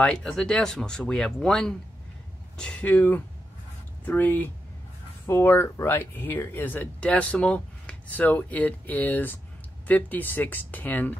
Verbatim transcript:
height of the decimal. So we have one, two, three, four. Right here is a decimal. So it is fifty-six ten